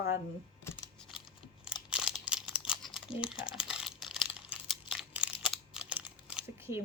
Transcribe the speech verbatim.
ปันนี่ค่ะสครีม